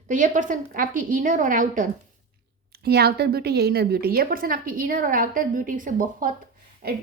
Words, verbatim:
तो ये पर्सन आपकी इनर और आउटर, ये आउटर ब्यूटी, ये इनर ब्यूटी, ये पर्सन आपकी इनर और आउटर ब्यूटी से बहुत